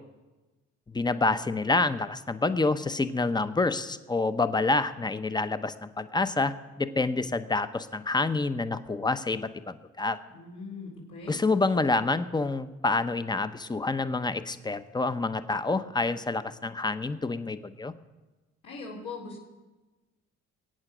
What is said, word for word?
Binabase nila ang lakas ng bagyo sa signal numbers o babala na inilalabas ng Pag-asa depende sa datos ng hangin na nakuha sa iba't ibang lugar. Hmm, okay. Gusto mo bang malaman kung paano inaabisuhan ng mga eksperto ang mga tao ayon sa lakas ng hangin tuwing may bagyo? Ay, opo, gus